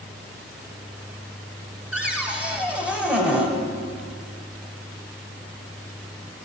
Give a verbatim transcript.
(no speech)